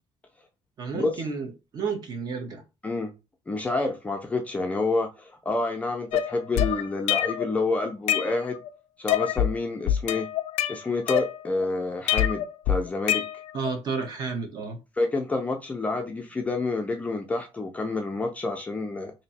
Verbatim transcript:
بُص فممكن ممكن يرجع. إمم، مش عارف ما أعتقدش يعني هو آه، أي نعم أنت تحب ال اللعيب اللي هو قلبه قاعد، شبه مثلًا مين اسمه إيه، اسمه إيه طارق آآ حامد بتاع الزمالك. آه، طارق حامد آه. فاكر أنت الماتش اللي قعد يجيب فيه دم من رجله من تحت وكمّل الماتش عشان